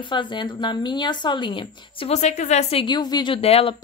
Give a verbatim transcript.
fazendo na minha solinha. Se você quiser seguir o vídeo dela,